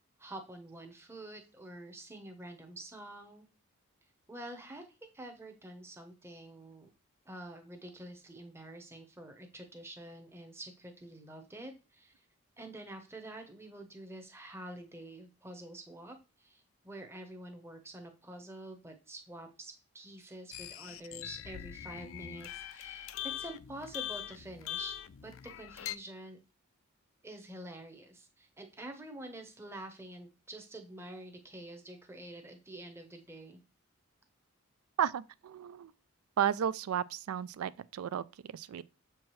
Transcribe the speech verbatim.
hop on one foot, or sing a random song. Well, have you ever done something uh, ridiculously embarrassing for a tradition and secretly loved it? And then after that, we will do this holiday puzzle swap where everyone works on a puzzle but swaps pieces with others every five minutes. It's impossible to finish, but the confusion is hilarious. And everyone is laughing and just admiring the chaos they created at the end of the day. Puzzle swap sounds like a total chaos rip.